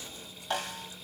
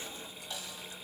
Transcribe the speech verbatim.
(no speech)